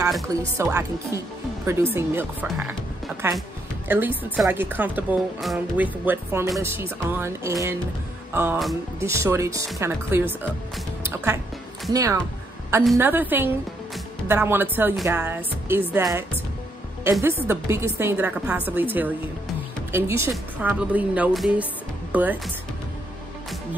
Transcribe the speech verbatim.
periodically so I can keep producing milk for her, okay? At least until I get comfortable um, with what formula she's on and um, this shortage kind of clears up, okay? Now, another thing that I want to tell you guys is that, and this is the biggest thing that I could possibly tell you, and you should probably know this, but